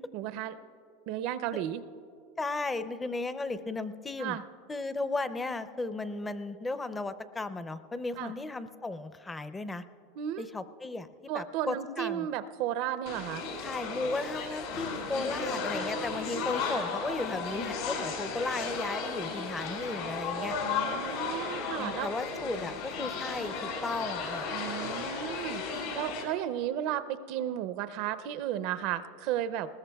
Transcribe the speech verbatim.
หมูกระทะเนื้อย่างเกาคหือ ลี ใช่ นี่คือเนื้อย่างเกาหลี คือน้ำจิ้คม ่ะ คือทุกวันเนี้ย คือมัน มันด้วยความนวัตกรรมอะเนาะ มันมีคค่นะ ที่ทำส่งขายด้วยนะ หือ ใน Shopee อะ ที่ตัว แบบตัวน้กดำจสิ้่ง มแบบโคราชเนี่ยเหรอคะ? ใช่ หมูกระทะน้ำจิ้มโคราช อะไรอย่างเงี้ย แต่บางทีคนส่งเขาก็อยู่แถวนี้แหละ ก็เหมือนคนโคราชเขาย้ายไปอยู่ถิ่นฐานที่อื่น อะไรอย่างเงี้ย อ๋อ อืม แแลต้่ว ว่าสูตรอะก็คือใช่ ถูกต้อง แบบ อืม แล้ว แล้วอย่างงี้เวลาไปกินหมูกระทะที่อื่นน่ะค่ะ เคยแบบ